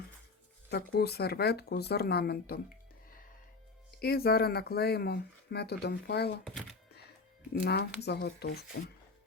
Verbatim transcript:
таку серветку з орнаментом. І зараз наклеїмо методом файла на заготовку.